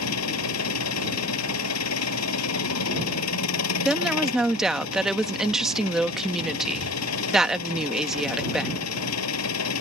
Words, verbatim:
Then there was no doubt that it was an interesting little community, that of the New Asiatic Bank.